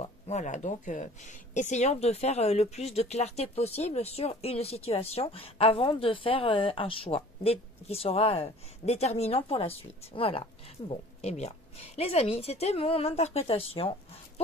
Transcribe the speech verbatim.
Voilà, donc euh, essayons de faire euh, le plus de clarté possible sur une situation avant de faire euh, un choix qui sera euh, déterminant pour la suite. Voilà. Bon, eh bien, les amis, c'était mon interprétation.